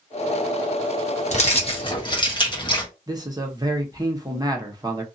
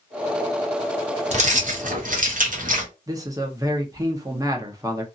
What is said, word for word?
This is a very painful matter, Father